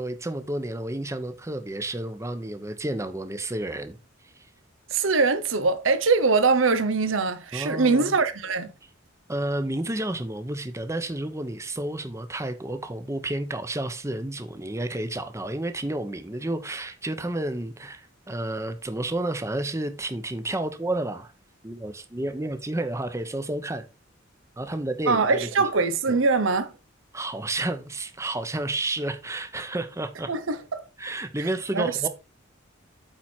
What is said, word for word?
我这么多年了，我印象都特别深。我不知道你有没有见到过那四个人。四人组，哎，这个我倒没有什么印象啊，是名字哦，叫什么嘞？呃，名字叫什么我不记得，但是如果你搜什么泰国恐怖片搞笑四人组，你应该可以找到，因为挺有名的。就就他们，呃，怎么说呢？反正是挺挺跳脱的吧。你有你有你有机会的话，可以搜搜看。然后他们的电影啊，哎，是叫拍的挺不鬼肆错，虐吗？好像是好像是，里面四个还是活